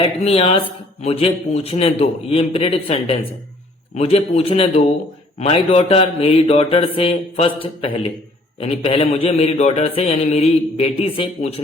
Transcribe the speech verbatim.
Let me ask, मुझे पूछने दो, ये इंपेरेटिव सेंटेंस है। मुझे पूछने दो, माई डॉटर, मेरी डॉटर से फर्स्ट, पहले, यानी पहले मुझे मेरी डॉटर से यानी मेरी बेटी से पूछने